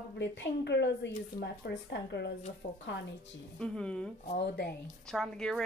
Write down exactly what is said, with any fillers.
Probably pink colors is my first time colors for Carnegie. Mm-hmm. All day. Trying to get ready.